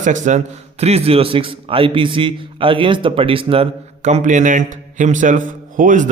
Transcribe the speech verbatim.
Section three oh six I P C against the petitioner complainant himself, who is the